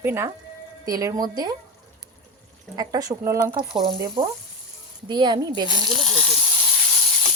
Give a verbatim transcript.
না তেলের মধ্যে একটা শুকনো লঙ্কা ফোড়ন দেব, দিয়ে আমি বেগুনগুলো ভেজে